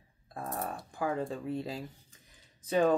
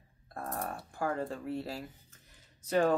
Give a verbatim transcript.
uh, part of the reading. So